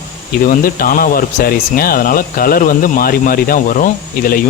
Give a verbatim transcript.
இது வந்து டானா வார்ப் சாரீஸுங்க, அதனால் கலர் வந்து மாறி மாறி தான் வரும். இதில்